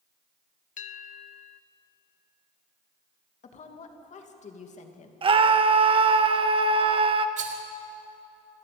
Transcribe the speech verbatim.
Upon what quest did you send him? Ah!